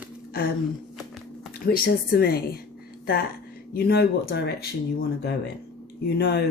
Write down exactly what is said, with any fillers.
um, which says to me that you know what direction you want to go in. You know